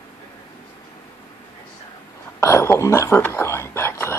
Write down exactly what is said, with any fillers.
I will never be going back to that.